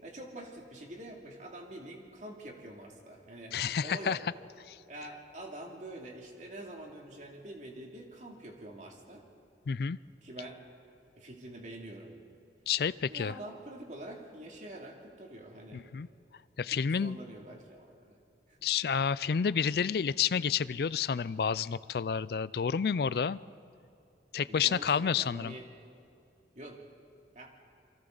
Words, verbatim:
Ya çok basit bir şekilde yapmış. Adam bildiğin kamp yapıyor Mars'ta. Yani olay bu. Ya adam böyle işte ne zaman döneceğini bilmediği bir kamp yapıyor Mars'ta. Hı hı. Ki ben fikrini beğeniyorum. Şey Ve peki. adam pratik olarak yaşayarak kurtarıyor. Hı Hani hı. Ya filmin zorlanıyor belki ama. ş- aa, filmde birileriyle iletişime geçebiliyordu sanırım bazı noktalarda. Doğru muyum orada? Tek E, başına doğru kalmıyor sanırım. sanırım. Hani yok. Ya